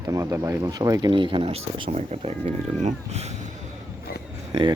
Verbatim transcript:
মাতা ভাই এবং সবাইকে নিয়ে এখানে আসছে সময় কাটায় একদিনের জন্য।